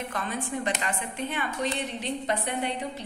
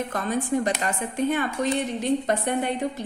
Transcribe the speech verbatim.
Comments में बता सकते हैं। आपको ये रीडिंग पसंद आई तो